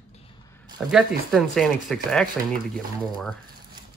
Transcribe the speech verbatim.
I've got these thin sanding sticks. I actually need to get more.